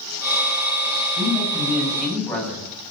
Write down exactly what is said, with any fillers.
We may convince any brother